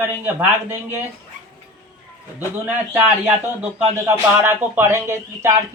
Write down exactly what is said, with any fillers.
करेंगे, भाग देंगे तो दो दूना चार, या तो दुक्का दुक्का पहाड़ा को पढ़ेंगे चार